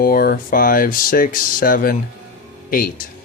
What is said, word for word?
four, five, six, seven, eight.